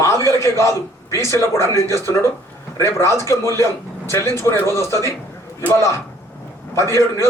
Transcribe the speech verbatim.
మాదిగలకే కాదు బీసీలకు కూడా అన్యాయం చేస్తున్నాడు. రేపు రాజకీయ మూల్యం చెల్లించుకునే రోజు వస్తుంది. ఇవాళ పదిహేడు